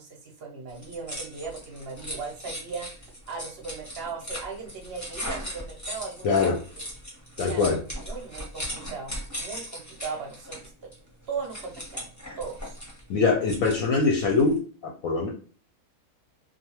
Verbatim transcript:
no sé si fue mi marido, no tengo idea, porque mi marido igual salía a los supermercados, o sea, alguien tenía que ir al supermercado. Claro, tal cual. Muy, muy complicado, muy complicado para nosotros. Todos nos contagiamos, todos. Mira, el personal de salud, por lo menos,